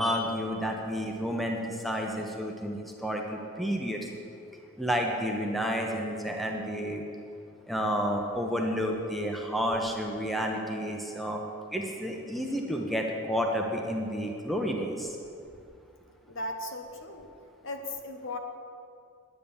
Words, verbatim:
argue that we romanticize a certain historical periods like the Renaissance and the uh, overlook the harsh realities. Uh, it's easy to get caught up in the glory days. That's so true. It's important